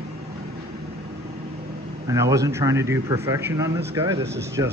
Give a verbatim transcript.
And I wasn't trying to do perfection on this guy. This is just